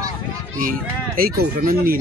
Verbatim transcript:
i ei ko ranan ni